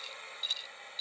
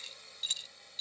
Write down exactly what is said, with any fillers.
(no speech)